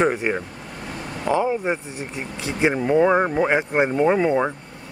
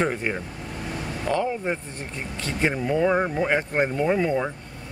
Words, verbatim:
Here. All of this is keep getting more and more, escalating more and more.